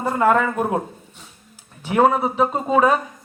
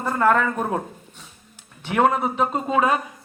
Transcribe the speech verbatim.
ಅಂದ್ರೆ ನಾರಾಯಣ ಗುರುಗಳು. ಜೀವನದುದ್ದಕ್ಕೂ ಕೂಡ